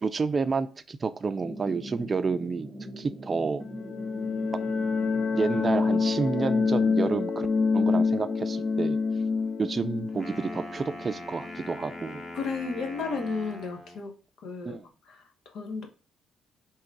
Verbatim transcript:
요즘에만 특히 더 그런 건가? 요즘 여름이 특히 더 옛날 한 십 년 전 여름 그런 거랑 생각했을 때 요즘 모기들이 더 표독해질 것 같기도 하고. 그래, 옛날에는 내가 기억, 그, 음, 막 돈,